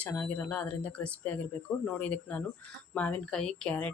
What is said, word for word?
ಚೆನ್ನಾಗಿರಲ್ಲ, ಅದರಿಂದ ಕ್ರಿಸ್ಪಿ ಆಗಿರಬೇಕು. ನೋಡಿ, ಇದಕ್ಕೆ ನಾನು ಮಾವಿನಕಾಯಿ, ಕ್ಯಾರೆಟ್